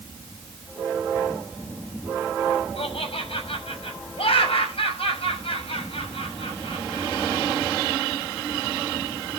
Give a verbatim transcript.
(no speech)